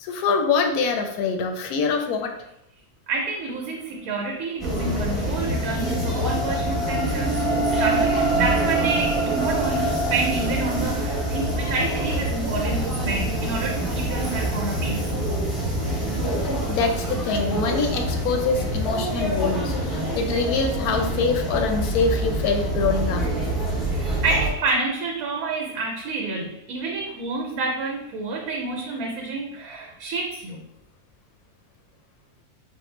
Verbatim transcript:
So, for what they are afraid of? Fear of what? I think losing security, losing control, returning to all version of themselves, struggling. That's why they do not want to spend even on the things which I believe is important to spend in order to keep themselves on a pace. That's the thing. Money exposes emotional wounds. It reveals how safe or unsafe you felt growing up. I think financial trauma is actually real. Even in homes that were poor, the emotional messaging shapes you.